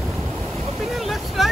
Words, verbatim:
Okay, let's try.